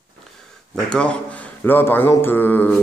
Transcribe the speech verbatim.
D'accord? Là, par exemple, euh,